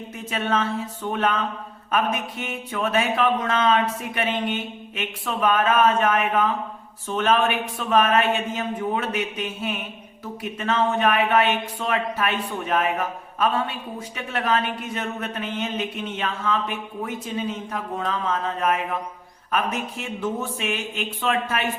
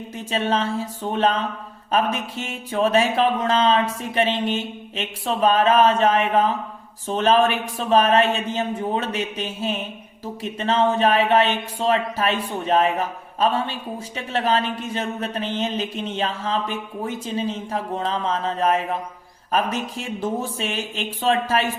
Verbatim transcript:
देखते चलना है। सोलह। अब देखिए चौदह का गुणा आठ से करेंगे, एक सौ बारह आ जाएगा। सोलह और एक सौ बारह यदि हम जोड़ देते हैं तो कितना हो जाएगा, एक सौ अट्ठाईस हो जाएगा। अब हमें कोष्टक लगाने की जरूरत नहीं है, लेकिन यहाँ पे कोई चिन्ह नहीं था, गुणा माना जाएगा। अब देखिए दो से एक सौ अट्ठाईस